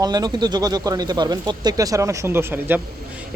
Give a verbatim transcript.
অনলাইনেও কিন্তু যোগাযোগ করে নিতে পারবেন। প্রত্যেকটা শাড়ি অনেক সুন্দর শাড়ি, যা